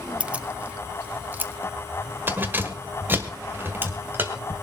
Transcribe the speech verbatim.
(no speech)